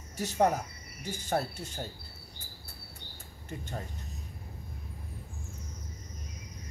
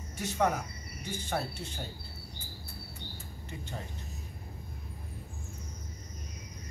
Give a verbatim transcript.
This fella, this side, this side, this side.